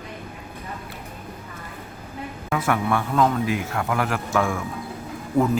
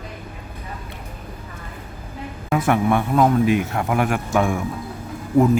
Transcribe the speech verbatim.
ถ้าสั่งมาข้างนอกมันดีครับเพราะเราจะเติมอุ่น